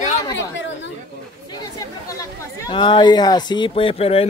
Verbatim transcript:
Ay, es así pues, pero es